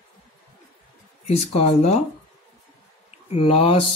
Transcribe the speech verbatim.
is called the loss